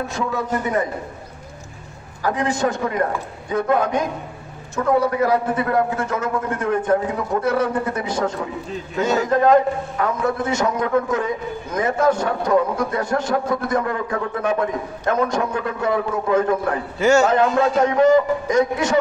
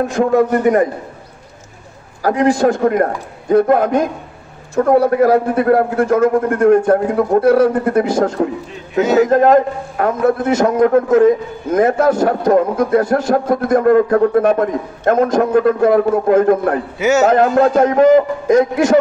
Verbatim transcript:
রাজনীতি নাই, আমি বিশ্বাস করি না। যেহেতু আমি ছোটবেলা থেকে রাজনীতি করে আমি কিন্তু জনপ্রতিনিধি হয়েছি, আমি কিন্তু ভোটের রাজনীতিতে বিশ্বাস করি। সেই জায়গায় আমরা যদি সংগঠন করে নেতার স্বার্থ কিন্তু দেশের স্বার্থ যদি আমরা রক্ষা করতে না পারি, এমন সংগঠন করার কোনো প্রয়োজন নাই। তাই আমরা চাইবো এই কৃষক